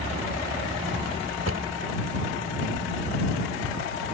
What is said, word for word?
(no speech)